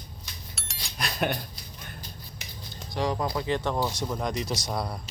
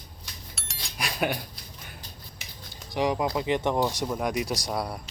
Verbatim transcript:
So papakita ko simula dito sa